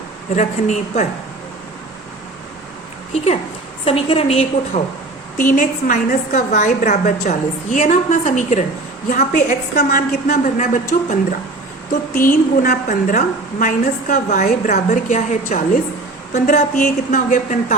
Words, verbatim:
रखने पर। ठीक है, समीकरण एक उठाओ, तीन एक्स माइनस का वाई बराबर चालीस, ये है ना अपना समीकरण। यहाँ पे x का मान कितना भरना है बच्चों, पंद्रह। तो तीन गुना पंद्रह माइनस का y बराबर क्या है चालीस, पंद्रह आती है कितना हो गया पैंतालीस।